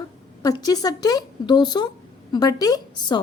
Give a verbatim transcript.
पच्चीस अट्ठे दो सौ बटे सौ।